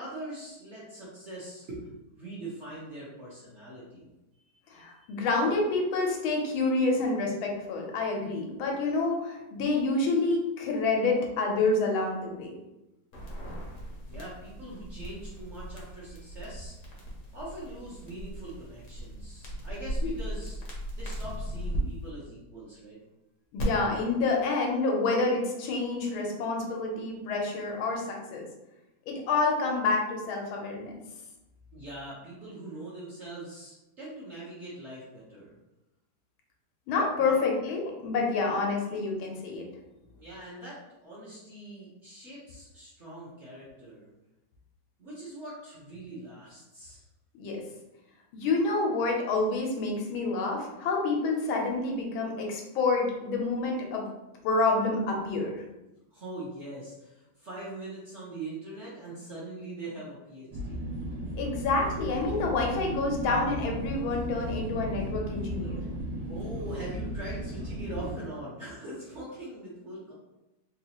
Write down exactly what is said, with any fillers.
Others let success redefine their personality. Grounded people stay curious and respectful, I agree. But you know, they usually credit others along the way. Yeah, people who change too much after success often lose meaningful connections. I guess because they stop seeing people as equals, right? Yeah, in the end, whether it's change, responsibility, pressure, or success, it all come back to self-awareness. Yeah, people who know themselves tend to navigate life better. Not And perfectly, but yeah, honestly, you can say it. yeah, and that honesty shapes strong character, which is what really lasts. Yes. You know what always makes me laugh? How people suddenly become expert the moment a problem appear. Oh, yes. Five minutes on the internet, and suddenly they have a PhD. Exactly. I mean, the Wi-Fi goes down and everyone turn into a network engineer. Oh, have you tried switching it off and on? Smoking with full